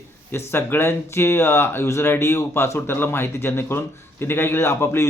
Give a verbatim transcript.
ते सगळ्यांचे user I D password त्याला माहिती, जेणेकरून त्यांनी काय केलं आपापले